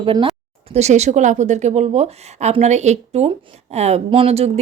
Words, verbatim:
করবেন না। তো সেই সকল আপুদেরকে বলবো আপনারা একটু মনোযোগ